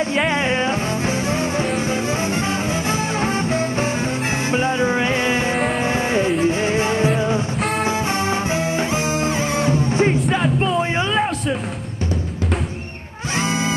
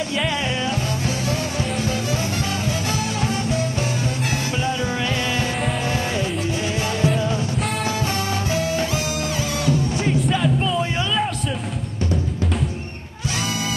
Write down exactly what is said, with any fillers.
yeah. Blood red, yeah. Teach that boy a lesson.